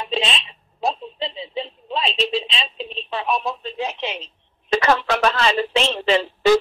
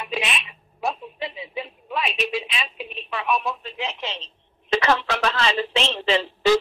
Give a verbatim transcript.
I've been asked, Russell Simmons, M C Lyte, they've been asking me for almost a decade to come from behind the scenes, and this